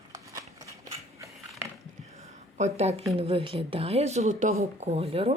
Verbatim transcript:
Отак він виглядає, золотого кольору.